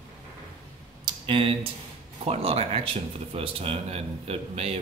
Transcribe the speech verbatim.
And quite a lot of action for the first turn, and it may have